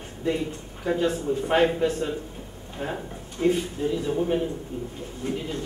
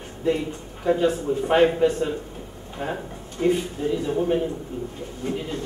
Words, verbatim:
they catch us with five percent. Uh, if there is a woman, in, we didn't